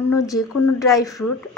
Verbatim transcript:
অন্য যে কোনো ড্রাই ফ্রুট